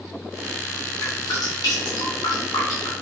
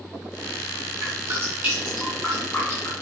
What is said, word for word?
(no speech)